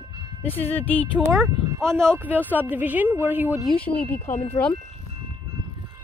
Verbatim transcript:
This is a detour on the Oakville subdivision where he would usually be coming from.